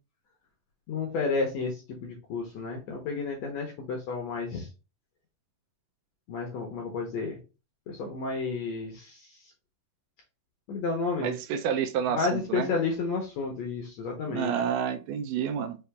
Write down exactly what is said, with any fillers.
não oferecem esse tipo de curso, né? Então eu peguei na internet com o pessoal mais, mais como, como é que eu posso dizer? Pessoal mais, como é que dá o nome? Mais especialista no Mais assunto, né? especialista no assunto, isso, exatamente. Ah, entendi, mano.